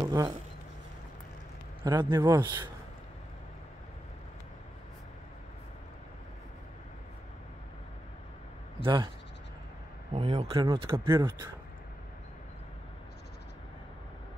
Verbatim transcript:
radni voz. Da, on je okrenut ka Pirotu.